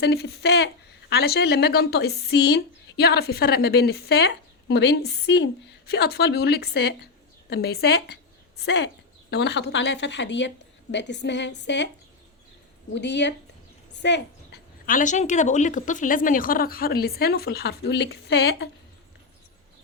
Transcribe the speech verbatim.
استني في الثاء علشان لما اجي انطق السين يعرف يفرق ما بين الثاء وما بين السين. في اطفال بيقولوا لك ساء، طب ما هي ساء ساء، لو انا حطيت عليها فتحه ديت بقت اسمها ساء وديت ساء. علشان كده بقول لك الطفل لازم يخرج لسانه في الحرف، يقول لك ثاء